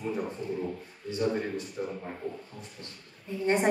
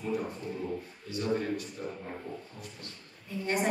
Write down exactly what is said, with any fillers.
부모님과 속으로 인사드리고 싶다는 말 꼭 하고 싶었습니다. 네,